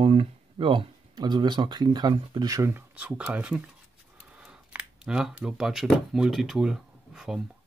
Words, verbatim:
Und ja, also wer es noch kriegen kann, bitteschön zugreifen. Ja, Low Budget Multitool vom